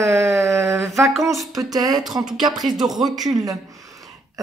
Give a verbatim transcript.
Euh, vacances peut-être, en tout cas prise de recul.